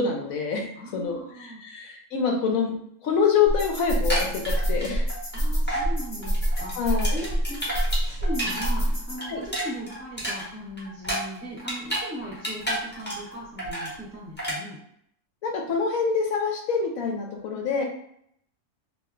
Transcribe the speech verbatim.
なので、その今このこの状態を早く終わらせたくて。あ、そうなんですか。はい。え、今は、あの、いつも書いた感じで、あの、いつもは一応弟さんとお母さんに聞いたんですかね。なんかこの辺で探してみたいなところで、